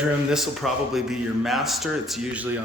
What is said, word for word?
This will probably be your master. It's usually on